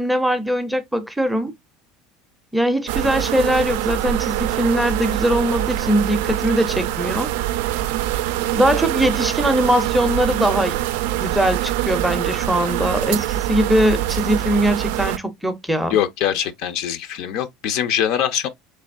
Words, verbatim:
Ne var diye oyuncak bakıyorum. Ya hiç güzel şeyler yok. Zaten çizgi filmler de güzel olmadığı için dikkatimi de çekmiyor. Daha çok yetişkin animasyonları daha güzel çıkıyor bence şu anda. Eskisi gibi çizgi film gerçekten çok yok ya. Yok, gerçekten çizgi film yok. Bizim jenerasyon